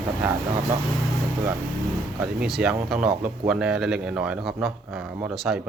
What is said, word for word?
พระธาตุนะครับเนาะเพื่อนก็จะมีเสียงทางนอกรบกวนแน่เล็กๆน้อยๆนะครับเนาะอ่ามอเตอร์ไซค์